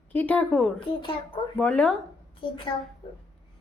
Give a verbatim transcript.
কি ঠাকুর? বলো।